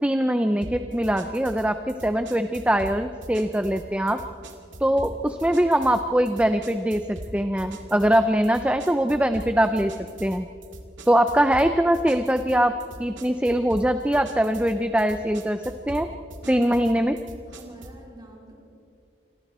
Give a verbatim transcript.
तीन महीने के मिला के अगर आपके सेवन ट्वेंटी टायर सेल कर लेते हैं आप, तो उसमें भी हम आपको एक बेनिफिट दे सकते हैं। अगर आप लेना चाहें तो वो भी बेनिफिट आप ले सकते हैं। तो आपका है इतना सेल का कि आपकी इतनी सेल हो जाती है, आप सेवन ट्वेंटी टायर सेल कर सकते हैं तीन महीने में।